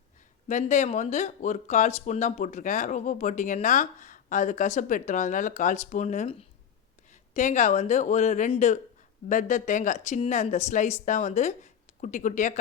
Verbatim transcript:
வெந்தயம் வந்து ஒரு கால் ஸ்பூன் தான் போட்டிருக்கேன், ரொம்ப போட்டிங்கன்னா அது கசப்பு எடுத்துரும், அதனால் கால் ஸ்பூனு. தேங்காய் வந்து ஒரு ரெண்டு பெத்த தேங்காய், சின்ன அந்த ஸ்லைஸ் தான் வந்து குட்டி குட்டியாக